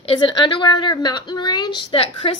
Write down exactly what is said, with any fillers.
is an underwater mountain range that Chris